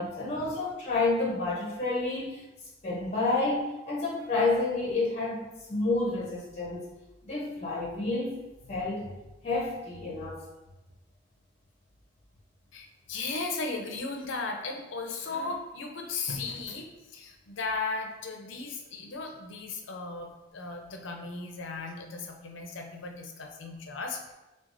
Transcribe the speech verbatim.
And also tried the budget-friendly spin bike, and surprisingly, it had smooth resistance. The flywheel felt hefty enough. Yes, I agree on that. And also, you could see that uh, these, you know, these, uh, uh, the gummies and the supplements that we were discussing just,